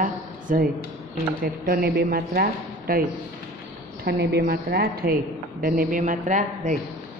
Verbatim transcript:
जय ट ने बे मात्रा टई ठ ने बे मात्रा ठई ड ने बे मात्रा दई।